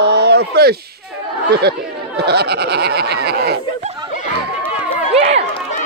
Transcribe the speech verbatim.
Or fish.